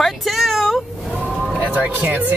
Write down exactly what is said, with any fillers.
Part two. That's why I can't see.